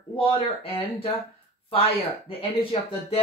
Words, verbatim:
water, and uh, fire. The energy of the devil.